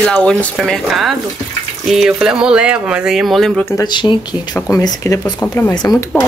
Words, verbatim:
lá hoje no supermercado e eu falei, amor, leva, mas aí a amor lembrou que ainda tinha aqui. A gente vai comer esse aqui e depois compra mais. É muito bom.